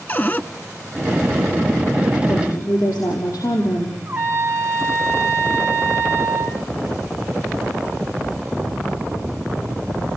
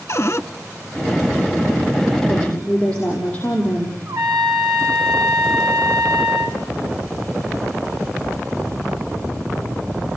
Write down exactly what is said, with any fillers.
There's not much on them.